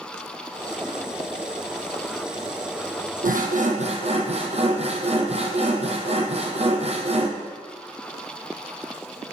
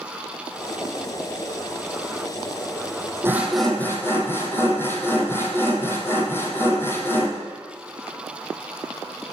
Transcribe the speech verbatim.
(no speech)